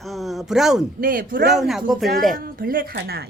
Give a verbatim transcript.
어, 브라운. 네, 브라운 브라운하고 블랙. 블랙 하나.